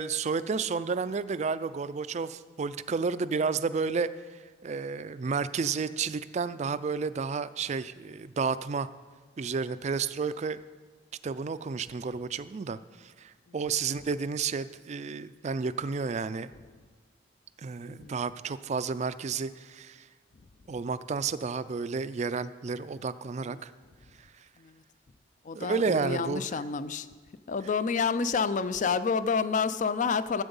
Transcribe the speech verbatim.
Sovyetlerin son dönemleri galiba Gorbaçov politikaları da biraz da böyle e, merkeziyetçilikten daha böyle daha şey e, dağıtma üzerine. Perestroika kitabını okumuştum Gorbaçov'un da. O sizin dediğiniz şeyden yakınıyor yani. E, daha çok fazla merkezi olmaktansa daha böyle yerellere odaklanarak. O da öyle yani yanlış bu... anlamış. O da onu yanlış anlamış abi. O da ondan sonra her taraf